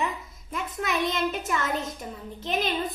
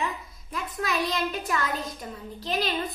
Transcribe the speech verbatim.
నాకు స్మైలీ అంటే చాలా ఇష్టం, అందుకే నేను